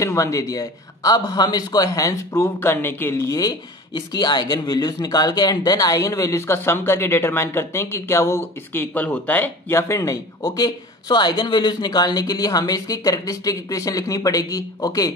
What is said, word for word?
One दे दिया है। अब हम इसको हेंस प्रूव करने के लिए इसकी आइगन वैल्यूज निकाल के एंड देन आइगन वैल्यूज का सम करके डिटरमाइन करते हैं कि क्या वो इसके इक्वल होता है या फिर नहीं। ओके, सो आइगन वैल्यूज निकालने के लिए हमें इसकी कैरेक्टरिस्टिक इक्वेशन लिखनी पड़ेगी। ओके,